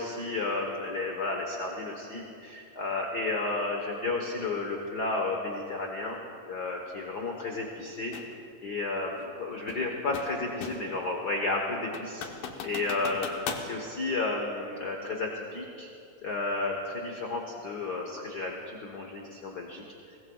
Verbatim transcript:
aussi, heu, les voilà, les sardines aussi, heu et heu, j'aime bien aussi le le plat, heu, méditerranéen, heu, qui est vraiment très épicé et heu, je veux dire pas très épicé, mais genre, ouais, il y a un peu d'épices et heu, c'est aussi, hem, heu, très atypique, heu, très différente de, heu, ce que j'ai l'habitude de manger ici en Belgique